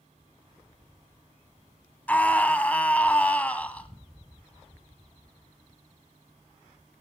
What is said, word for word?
(no speech)